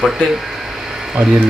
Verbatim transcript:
बट्टे और ये